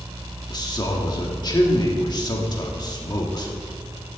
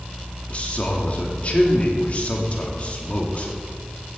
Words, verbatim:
The sun is a chimney which sometimes smokes.